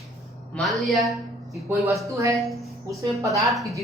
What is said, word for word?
मान लिया कि कोई वस्तु है, उसमें पदार्थ की